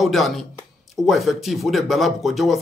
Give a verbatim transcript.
ó dà ní ó wà effective ó dẹ̀ gba alábùkọ́ jẹ́wọ́